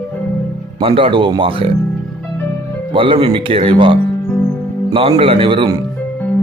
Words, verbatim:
மன்றாடுவோமாக. வல்லமை மிக்க இறைவா, நாங்கள் அனைவரும்